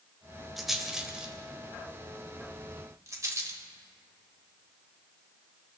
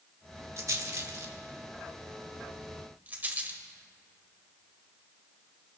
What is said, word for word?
(no speech)